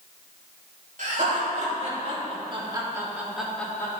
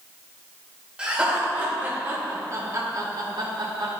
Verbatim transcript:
(no speech)